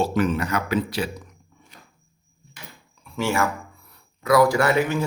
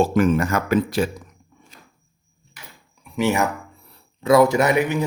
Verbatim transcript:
บวกหนึ่งนะครับเป็นเจ็ดนี่ครับเราจะได้เลขวิ่ง